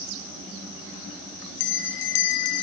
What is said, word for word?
(no speech)